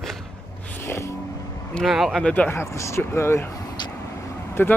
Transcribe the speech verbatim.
now, and they don't have the strip though.